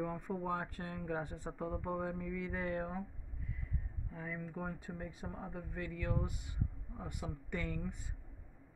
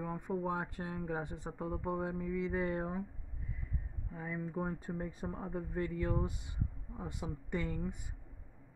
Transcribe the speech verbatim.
everyone for watching. Gracias a todos por ver mi video. I'm going to make some other videos of some things.